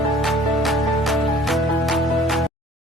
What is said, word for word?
(no speech)